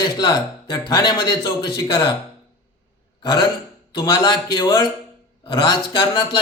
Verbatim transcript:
त्या ठाण्यामध्ये चौकशी करा. कारण तुम्हाला केवळ राजकारणातला